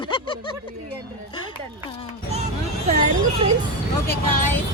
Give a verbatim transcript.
Put three hundred. Good. Okay, guys.